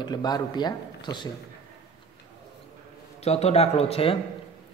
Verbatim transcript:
એટલે બાર રૂપિया થશે। चौथो दाखलो छे